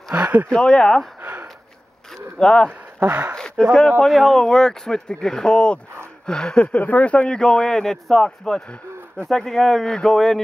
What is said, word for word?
Oh yeah. Uh, it's kind of funny how it works with the, the cold. The first time you go in, it sucks, but the second time you go in,